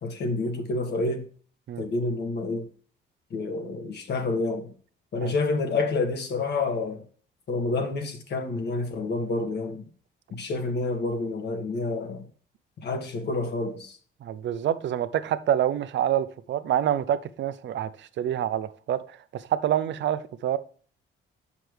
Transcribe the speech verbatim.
فاتحين بيوت وكده، فايه مم. محتاجين ان هم ايه ي- يشتغلوا يعني. فانا شايف ان الاكله دي الصراحه في رمضان نفسي تكمل يعني، في رمضان برضه يعني. مش شايف ان هي برضه ملها- ان هي محدش ياكلها خالص. بالظبط زي ما قلت لك، حتى لو مش على الفطار، مع ان انا متاكد في ناس هتشتريها على الفطار، بس حتى لو مش على الفطار